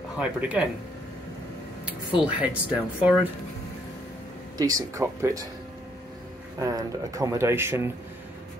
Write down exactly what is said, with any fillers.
hybrid again. Full heads down forward, decent cockpit and accommodation